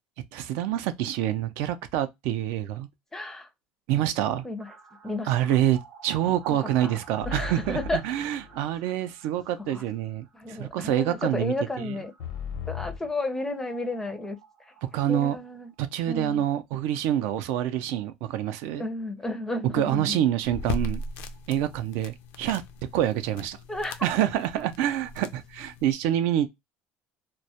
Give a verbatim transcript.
えっと、菅田将暉主演のキャラクターっていう映画、見ました？見ま見ました。あれ、超怖くないですか？あれ、すごかったですよね。あれそれこそ映画あれはちょっと映画館で見てて。館で、ああ、すごい見れない見れないです。僕、あいやの、途ー、中であうん。の、小栗旬が襲われるシーン分かります？うんうんうんう僕、あのシん。ーンの瞬間、映画館で、ヒャーって声上げちゃいました。で、一緒に見に